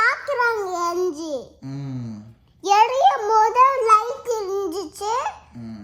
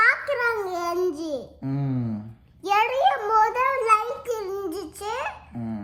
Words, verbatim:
பாக்குறாங்க எஞ்சி எரிய முதல் லைக் இருந்துச்சு.